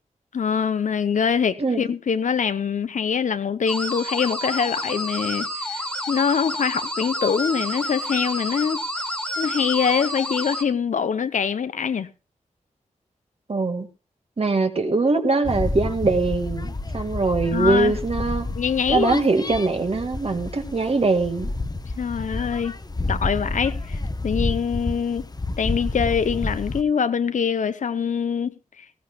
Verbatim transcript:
Ờ, mà ghê thiệt, phim Ừm. phim đó làm hay á, lần đầu tiên tui thấy một cái thể loại mà nó khoa học viễn tưởng mà nó sao sao mà nó nó hay ghê á, phải chi có thêm bộ nữa cày mới đã nhỉ? Ừ. Mà kiểu lúc đó là giăng đèn, xong rồi Ờ, Will nó nháy nó nháy báo á. hiệu cho mẹ nó bằng cách nháy đèn. Trời ơi, tội vãi, tự nhiên đang đi chơi yên lành cái qua bên kia rồi xong